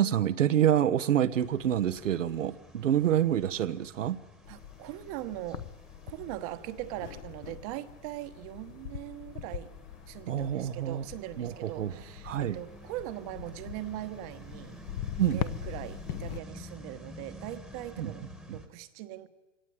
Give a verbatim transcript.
さんはイタリアお住まいということなんですけれども、どのぐらいもいらっしゃるんですか？あ、コロナも、コロナが明けてから来たので、だいたいよねんぐらい住んでたんですけど、住んでるんですけど、はい。えっと、コロナの前もじゅうねんまえぐらいにうん。にねんくらいイタリアに住んでるので、だいたい多分ろく、ななねん